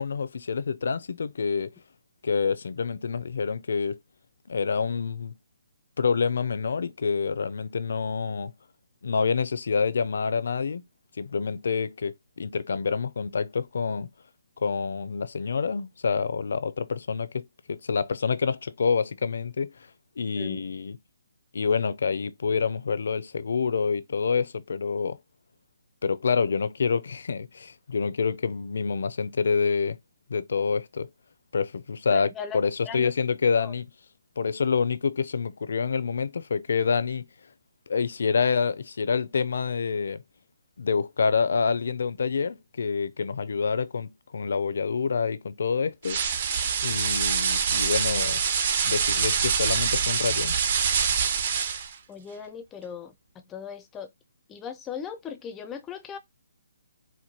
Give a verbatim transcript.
unos oficiales de tránsito que, que simplemente nos dijeron que era un problema menor y que realmente no, no había necesidad de llamar a nadie, simplemente que intercambiáramos contactos con, con la señora, o sea, o la otra persona que, que, o sea, la persona que nos chocó básicamente, Mm. y, y bueno, que ahí pudiéramos ver lo del seguro y todo eso, pero... Pero claro, yo no quiero que, yo no quiero que mi mamá se entere de, de todo esto. Pref- o Pues sea, ya lo, por eso ya estoy lo haciendo que Dani, por eso lo único que se me ocurrió en el momento fue que Dani hiciera, hiciera el tema de, de buscar a, a alguien de un taller que, que nos ayudara con, con la bolladura y con todo esto. Y, y bueno, decirles que solamente fue un rayón. Oye, Dani, pero a todo esto, ¿ibas solo? Porque yo me acuerdo que